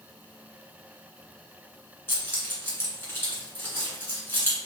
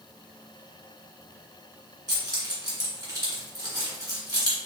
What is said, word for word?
(no speech)